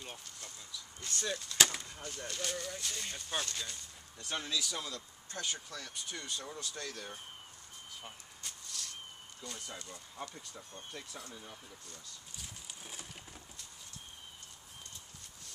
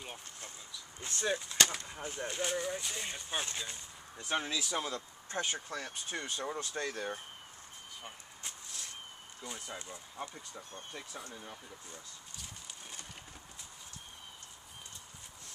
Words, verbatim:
Off for a couple minutes. It's sick. How's that? Is that all right there? That's perfect, Danny. It's underneath some of the pressure clamps too, so it'll stay there. It's fine. Go inside, bro. I'll pick stuff up. Take something and I'll pick up the rest.